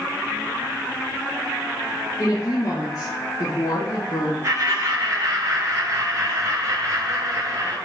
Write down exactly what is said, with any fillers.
In a few moments, the board will go